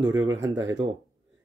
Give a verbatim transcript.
노력을 한다 해도